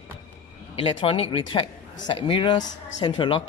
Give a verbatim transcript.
Electronic retract side mirrors, central lock